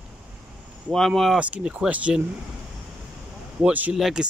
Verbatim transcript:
Why am I asking the question, what's your legacy?